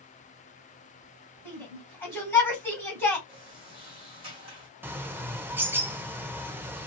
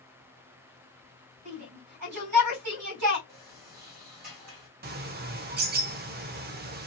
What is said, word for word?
Leaving, and you'll never see me again.